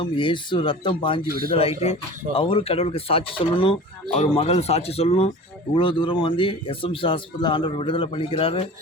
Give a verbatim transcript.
இயேசு ரத்தம் பாஞ்சி விடுதலை ஆகிட்டு அவரு கடவுளுக்கு சாட்சி சொல்லணும், அவர் மகள் சாட்சி சொல்லணும். இவ்வளோ தூரம் வந்து எஸ்எம்சி ஹாஸ்பிட்டலில் ஆண்டவர் விடுதலை பண்ணிக்கிறாரு.